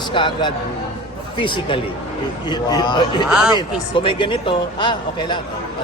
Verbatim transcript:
Kaagad physically. Wow. I mean, kung may ganito, ah, okay lang.